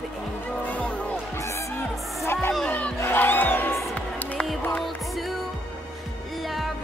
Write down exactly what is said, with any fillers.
be able to see the sunrise. I'm able to